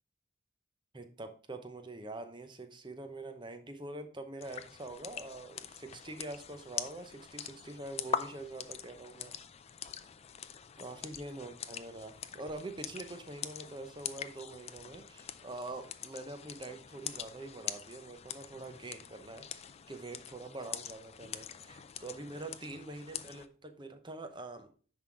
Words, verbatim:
भाई तब का तो मुझे याद नहीं है। सिक्स सीधा मेरा नाइन्टी फोर है, तब मेरा ऐसा होगा सिक्सटी के आसपास रहा होगा, सिक्सटी सिक्सटी फाइव, वो भी शायद ज़्यादा कह रहा हूँ मैं। काफ़ी गेन हो गया मेरा। और अभी पिछले कुछ महीनों में तो ऐसा हुआ है, दो महीनों में आ, मैंने अपनी डाइट थोड़ी ज़्यादा ही बढ़ा दी है। मेरे को ना थोड़ा गेन करना है कि वेट थोड़ा बढ़ाऊंगा मैं पहले। तो अभी मेरा तीन महीने पहले तक मेरा था